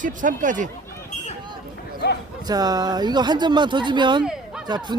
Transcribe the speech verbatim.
십삼까지. 자, 이거 한 점만 더 주면 자 분